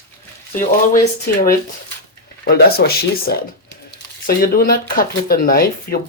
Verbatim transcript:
So you always tear it. Well, that's what she said. So you do not cut with a knife. You